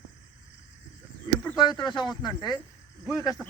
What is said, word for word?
ఎప్పుడు పవిత్ర వర్షం అవుతుందంటే భూమి కాస్త